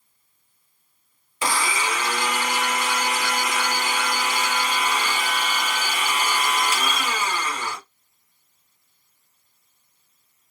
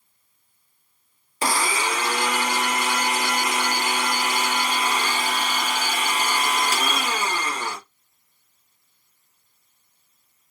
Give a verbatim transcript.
(no speech)